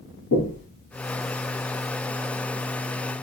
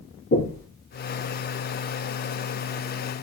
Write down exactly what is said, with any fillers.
(no speech)